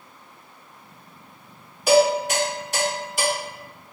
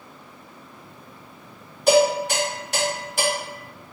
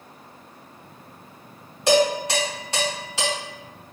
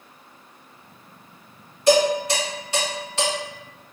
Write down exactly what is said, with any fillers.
(no speech)